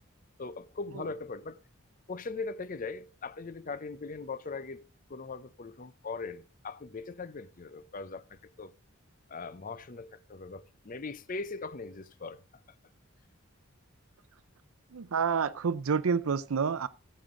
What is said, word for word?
তো খুব ভালো হুম। একটা পয়েন্ট। বাট কোয়েশ্চেন যেটা থেকে যায়, আপনি যদি থার্টিন বিলিয়ন বছর আগে কোনভাবে পরিভ্রমণ করেন, আপনি বেঁচে থাকবেন কিভাবে? কজ আপনাকে তো আ মহাশূন্যে থাকতে হবে বা মেবি স্পেস ই তখন এক্সিস্ট করে। আ খুব জটিল প্রশ্ন। আ